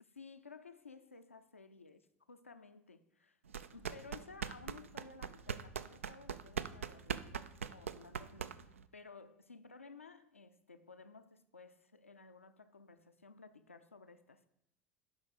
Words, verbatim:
Sí, creo que sí es esa serie, justamente. Pero esa aún no estoy en la Pero sin problema, este, podemos después en alguna otra conversación platicar sobre estas